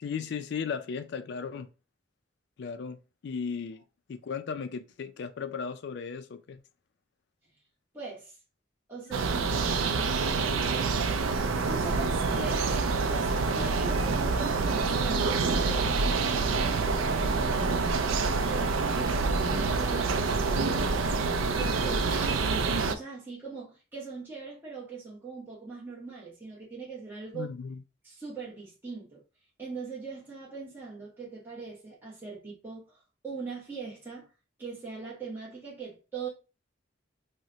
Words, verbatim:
Sí, sí, sí, la fiesta, claro, claro. Y, y cuéntame, ¿qué, te- qué has preparado sobre eso? ¿Qué? Pues, o sea, nosotros queremos pues ir como con unas amigas que les gustan cosas así como que son chéveres, pero que son como un poco más normales, sino que tiene que ser algo Ujú. súper distinto. Entonces yo estaba pensando, ¿qué te parece hacer tipo una fiesta que sea la temática que todos